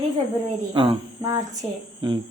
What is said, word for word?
February March